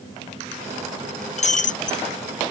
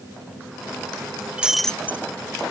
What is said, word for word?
(no speech)